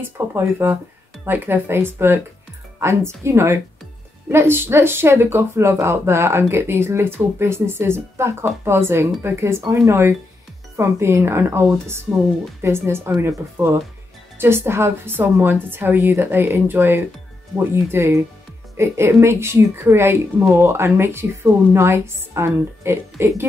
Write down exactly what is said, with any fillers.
please pop over, like their Facebook, and you know, let's let's share the goth love out there and get these little businesses back up buzzing, because I know from being an old small business owner before, just to have someone to tell you that they enjoy what you do, it, it makes you create more and makes you feel nice, and it, it gives